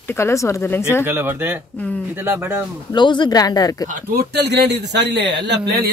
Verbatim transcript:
eight colors வருது இல்லங்க sir eight colour வருது இதெல்லாம் மேடம் ப்ளவுஸ் கிராண்டா இருக்கு டோட்டல் கிராண்ட் இது சாரில எல்லா பிளேன்